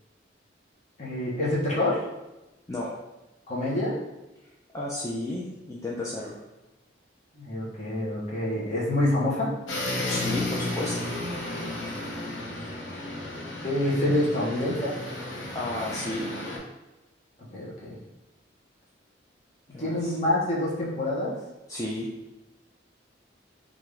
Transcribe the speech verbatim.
Eh, ¿es de terror? No. ¿Comedia? Ah, sí, intenta hacerlo. Eh, ok, ok. ¿Es muy famosa? Sí, por supuesto. ¿Es estadounidense? Ah, sí. Ok, ok. ¿Qué ¿Tiene más? más de dos temporadas? Sí.